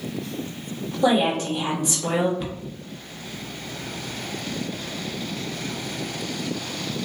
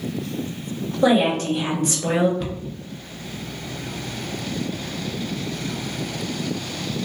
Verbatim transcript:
Play acting hadn't spoiled